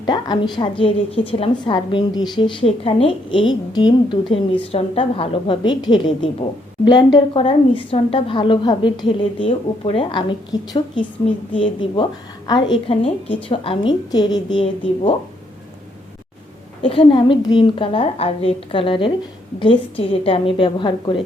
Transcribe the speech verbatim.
টা আমি সাজিয়ে রেখেছিলাম সার্ভিং ডিশে, সেখানে এই ডিম দুধের মিশ্রণটা ভালোভাবে ঢেলে দেব। ব্লেন্ডার করার মিশ্রণটা ভালোভাবে ঢেলে দিয়ে উপরে আমি কিছু কিশমিশ দিয়ে দিব, আর এখানে কিছু আমি চেরি দিয়ে দিব। এখানে আমি গ্রিন কালার আর রেড কালারের গ্লেজ চেরিটা আমি ব্যবহার করে